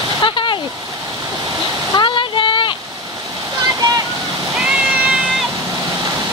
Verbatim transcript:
Hei. Halo, Dek.